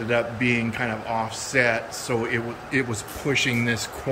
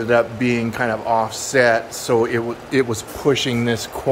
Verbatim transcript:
ended up being kind of offset, so it, it was pushing this corner.